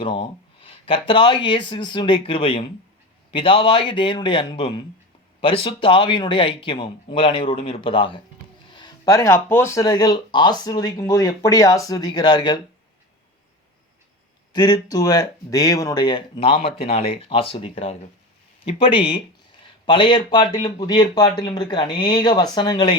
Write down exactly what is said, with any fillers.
கர்த்தராகிய இயேசு கிறிஸ்துவினுடைய கிருபையும் பிதாவாகிய தேவனுடைய அன்பும் பரிசுத்த ஆவியினுடைய ஐக்கியமும் உங்கள் அனைவரோடும் இருப்பதாக. பாருங்க, அப்போஸ்தலர்கள் ஆசீர்வதிக்கும் போது எப்படி ஆசீர்வதிக்கிறார்கள்? திருத்துவ தேவனுடைய நாமத்தினாலே ஆசீர்வதிக்கிறார்கள். இப்படி பழைய ஏற்பாட்டிலும் புதிய ஏற்பாட்டிலும் இருக்கிற அநேக வசனங்களை